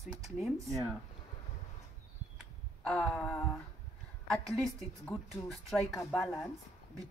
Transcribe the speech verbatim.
sweet limbs. Yeah. Uh, at least it's good to strike a balance